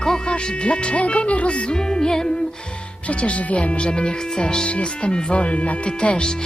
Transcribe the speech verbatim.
kochasz, dlaczego nie rozumiem? Przecież wiem, że mnie chcesz, jestem wolna, ty też.